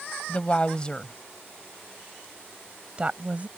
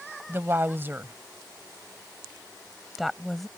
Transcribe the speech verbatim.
the Wowzer. That was